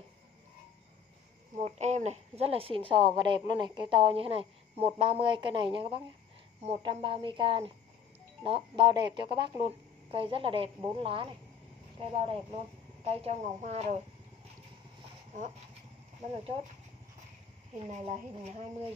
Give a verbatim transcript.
Một em này, rất là xịn sò và đẹp luôn này, cây to như thế này, một trăm ba mươi cây này nha các bác nhé. một trăm ba mươi k này. Đó, bao đẹp cho các bác luôn. Cây rất là đẹp, bốn lá này. Cây bao đẹp luôn, cây cho ngọc hoa rồi. Đó, rất là chốt. Hình này là hình hai mươi